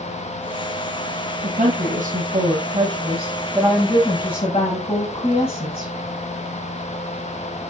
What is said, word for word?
The country is so full of prejudice that I am driven to sabbatical quiescence.